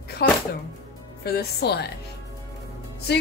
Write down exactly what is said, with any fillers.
custom for this slash.